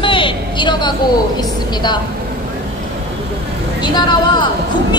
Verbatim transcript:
잃어가고 있습니다. 이 나라와 국민